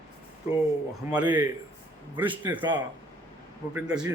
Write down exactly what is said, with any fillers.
तो हमारे वरिष्ठ नेता भूपेंद्र सिंह